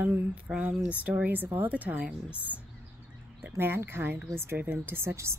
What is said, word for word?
Um, from the stories of all the times that mankind was driven to such